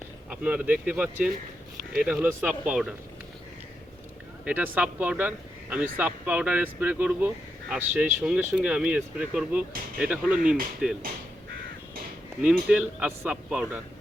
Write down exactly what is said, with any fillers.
আপনারা দেখতে পাচ্ছেন এটা হলো সাপ পাউডার, এটা সাপ পাউডার। আমি সাপ পাউডার স্প্রে করব, আর সেই সঙ্গে সঙ্গে আমি স্প্রে করব এটা হলো নিম তেল, নিম তেল আর সাপ পাউডার।